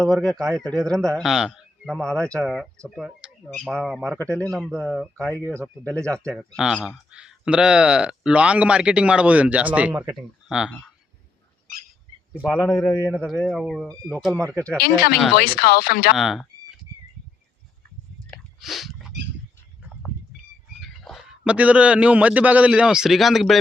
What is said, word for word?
ವರ್ಗ ಕಾಯಿ ತಡೆಯೋದ್ರಿಂದ ನಮ್ಮ ಆದಾಯ ಸ್ವಲ್ಪ ಮಾರುಕಟ್ಟೆಯಲ್ಲಿ ನಮ್ದು ಕಾಯಿಗೆ ಸ್ವಲ್ಪ ಬೆಲೆ ಜಾಸ್ತಿ ಆಗುತ್ತೆ. ಹಾ ಹಾ ಅಂದ್ರೆ ಲಾಂಗ್ ಮಾರ್ಕೆಟಿಂಗ್ ಮಾಡಬಹುದು ಜಾಸ್ತಿ. Long marketing. ಹಾ ಹಾ ಈ ಬಾಲನಗರ ಏನದಾವೆ ಅವು ಲೋಕಲ್ ಮಾರ್ಕೆಟ್ ಗೆ ಇನ್ಕಮಿಂಗ್ ವಾಯ್ಸ್ ಕಾಲ್ ಫ್ರಮ್. ಹಾ ಮತ್ತೆ ಇದರ ನೀವು ಮಧ್ಯ ಭಾಗದಲ್ಲಿ ಶ್ರೀಗಂಧ ಬೆಳೆ